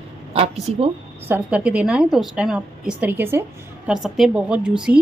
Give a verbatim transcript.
आप किसी को सर्व करके देना है तो उस टाइम आप इस तरीके से कर सकते हैं। बहुत जूसी